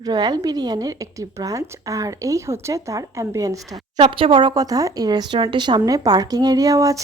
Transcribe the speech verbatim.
Royal বিরিয়ানির একটি branch, আর এই হচ্ছে তার অ্যাম্বিয়েন্সটা। সবচেয়ে বড় কথা, এই রেস্টুরেন্টের সামনে পার্কিং এরিয়াও আছে।